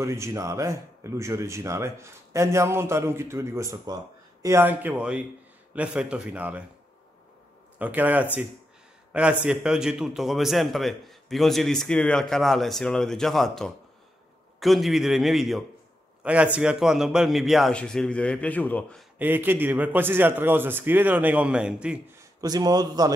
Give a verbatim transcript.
originale, eh? luce originale, e andiamo a montare un kit di questo qua e anche poi l'effetto finale. Ok ragazzi? Ragazzi, e per oggi è tutto. Come sempre vi consiglio di iscrivervi al canale se non l'avete già fatto, condividere i miei video. Ragazzi, mi raccomando, un bel mi piace se il video vi è piaciuto, e che dire, per qualsiasi altra cosa scrivetelo nei commenti, così in modo totale